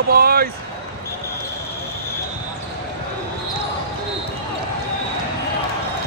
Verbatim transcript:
Boys.